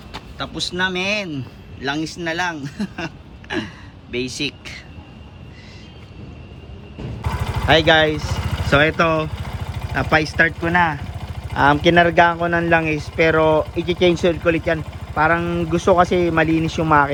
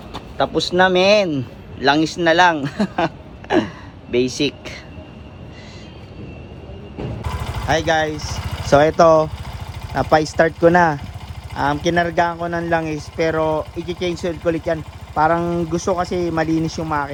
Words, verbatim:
Tapos na men. Langis na lang. Basic. Hi guys. So ito, napa-start ko na. Um, kinargaan ko ng langis pero i-change ko ulit yan. Parang gusto kasi malinis yung makina.